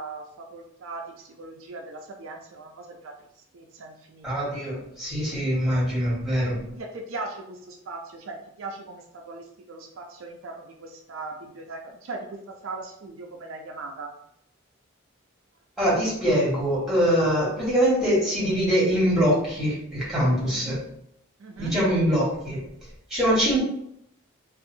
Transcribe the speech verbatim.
facoltà di psicologia della Sapienza era una cosa di una tristezza infinita. Oddio, sì, sì, immagino, vero. Che a te piace questo spazio, cioè ti piace come è stato allestito lo spazio all'interno di questa biblioteca, cioè di questa sala studio, come l'hai chiamata? Allora, ti spiego, eh, praticamente si divide in blocchi il campus, Mhm. diciamo in blocchi. Ci sono cinque